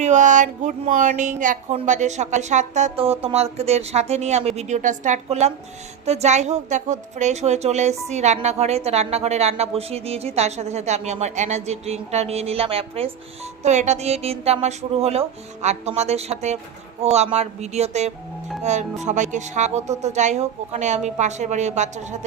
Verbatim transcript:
Everyone good morning. এখন বাজে সকাল সাতটা। তো তোমাদের সাথে নিয়ে আমি ভিডিওটা স্টার্ট করলাম। তো যাই হোক, দেখো ফ্রেশ হয়ে চলে এসেছি রান্নাঘরে। তো রান্নাঘরে রান্না বসিয়ে দিয়েছি, তার সাথে সাথে আমি আমার এনার্জি ড্রিঙ্কটা নিয়ে নিলাম অ্যাফ্রেশ। তো এটা দিয়ে দিনটা আমার শুরু হলো, আর তোমাদের সাথে ও আমার ভিডিওতে সবাইকে স্বাগত। তো যাই হোক, ওখানে আমি পাশের বাড়ির বাচ্চার সাথে